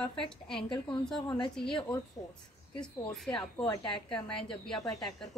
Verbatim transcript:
Perfect angle कौन सा होना चाहिए और फोर्स, किस फोर्स से आपको अटैक करना है। जब भी आप अटैकर को